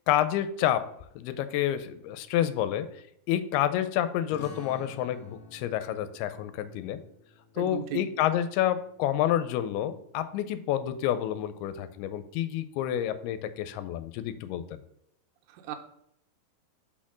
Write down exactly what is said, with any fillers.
কাজের চাপ যেটাকে স্ট্রেস বলে, এই কাজের চাপের জন্য তো মানুষ অনেক ভুগছে দেখা যাচ্ছে এখনকার দিনে। তো একদম ঠিক। এই কাজের চাপ কমানোর জন্য আপনি কি পদ্ধতি অবলম্বন করে থাকেন এবং কি, কি করে আপনি এটাকে সামলান? যদি একটু বলতেন। আ